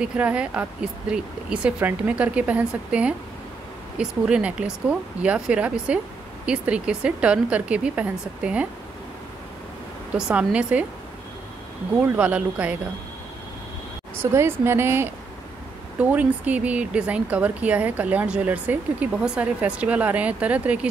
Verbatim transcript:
दिख रहा है, आप इस इसे फ्रंट में करके पहन सकते हैं इस पूरे नेकलेस को, या फिर आप इसे इस तरीके से टर्न करके भी पहन सकते हैं, तो सामने से गोल्ड वाला लुक आएगा। सो गाइस, मैंने टू रिंग्स की भी डिज़ाइन कवर किया है कल्याण ज्वेलर से, क्योंकि बहुत सारे फेस्टिवल आ रहे हैं, तरह तरह की